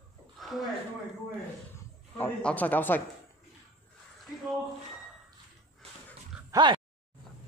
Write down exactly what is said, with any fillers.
Go ahead, go ahead, go ahead. Go ahead. Outside, outside. Hi.